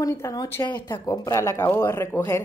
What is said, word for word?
Bonita noche, esta compra la acabo de recoger